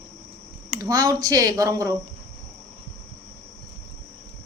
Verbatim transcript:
ধোঁয়া উঠছে গরম গরম।